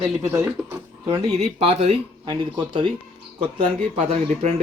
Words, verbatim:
వెళ్ళిపోతుంది చూడండి. ఇది పాతది అండ్ ఇది కొత్తది. కొత్తదానికి పాతదానికి డిఫరెంట్